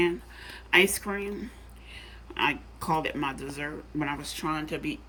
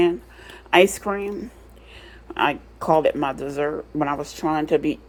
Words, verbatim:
And ice cream, I called it my dessert when I was trying to be